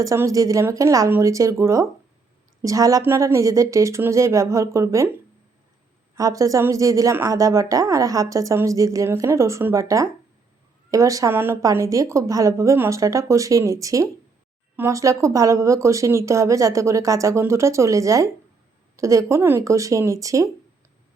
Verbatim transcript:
চামচ দিয়ে দিলাম এখানে লাল মরিচের গুঁড়ো। ঝাল আপনারা নিজেদের টেস্ট অনুযায়ী ব্যবহার করবেন। হাফ চা চামচ দিয়ে দিলাম আদা বাটা আর হাফ চা চামচ দিয়ে দিলাম এখানে রসুন বাটা। এবার সামান্য পানি দিয়ে খুব ভালোভাবে মশলাটা কষিয়ে নিচ্ছি। মশলা খুব ভালোভাবে কষিয়ে নিতে হবে যাতে করে কাঁচা গন্ধটা চলে যায়। তো দেখুন আমি কষিয়ে নিচ্ছি।